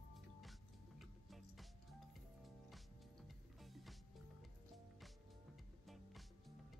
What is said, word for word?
(no speech)